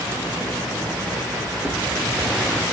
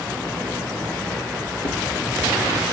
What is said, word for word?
(no speech)